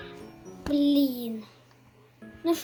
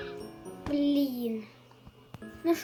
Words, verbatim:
Блін. Ну